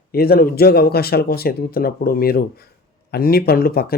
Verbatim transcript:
ఏదైనా ఉద్యోగ అవకాశాల కోసం ఎదుగుతున్నప్పుడు మీరు అన్ని పనులు పక్కన